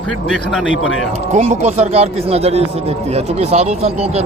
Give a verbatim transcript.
फिर देखना नहीं पड़ेगा। कुंभ को सरकार किस नजरिए से देखती है? क्योंकि साधु संतों के